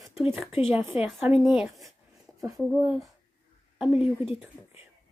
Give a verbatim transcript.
tous les trucs que j'ai à faire. Ça m'énerve. Il va falloir améliorer des trucs.